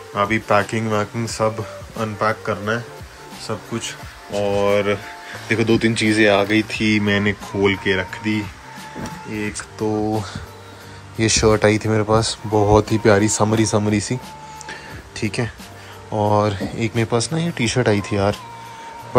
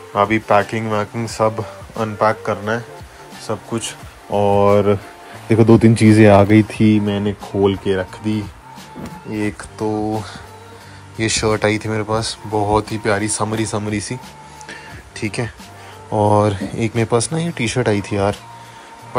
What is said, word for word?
अभी पैकिंग वैकिंग सब अनपैक करना है सब कुछ। और देखो दो तीन चीज़ें आ गई थी, मैंने खोल के रख दी। एक तो ये शर्ट आई थी मेरे पास, बहुत ही प्यारी समरी समरी सी, ठीक है। और एक मेरे पास ना ये टी शर्ट आई थी यार,